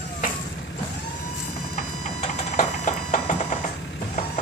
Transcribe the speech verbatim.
(no speech)